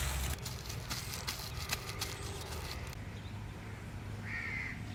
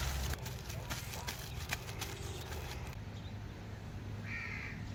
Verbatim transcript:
(no speech)